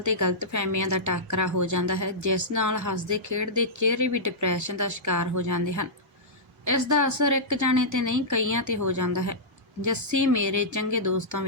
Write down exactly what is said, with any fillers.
ਤੇ ਗਲਤਫਹਿਮੀਆਂ ਦਾ ਟਾਕਰਾ ਹੋ ਜਾਂਦਾ ਹੈ, ਜਿਸ ਨਾਲ ਹੱਸਦੇ ਖੇਡਦੇ ਚਿਹਰੇ ਵੀ ਡਿਪਰੈਸ਼ਨ ਦਾ ਸ਼ਿਕਾਰ ਹੋ ਜਾਂਦੇ ਹਨ। ਇਸ ਦਾ ਅਸਰ ਇੱਕ ਜਾਣੇ ਤੇ ਨਹੀਂ ਕਈਆਂ ਤੇ ਹੋ ਜਾਂਦਾ ਹੈ। ਜੱਸੀ ਮੇਰੇ ਚੰਗੇ ਦੋਸਤਾਂ